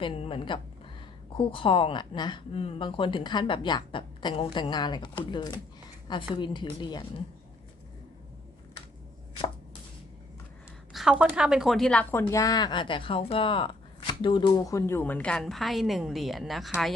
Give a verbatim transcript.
เป็นเหมือนกับคู่ครองอะนะบางคนถึงขั้นแบบอยากแบบแต่งงแต่งงานอะไรกับคุณเลยอัศวินถือเหรียญเขาค่อนข้างเป็นคนที่รักคนยากอะแต่เขาก็ดูดูคุณอยู่เหมือนกันไพ่หนึ่งเหรียญนะคะ